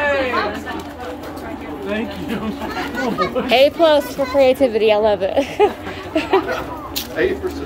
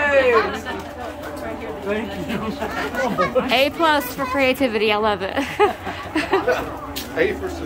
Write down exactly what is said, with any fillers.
Thank you. A plus for creativity. I love it. A for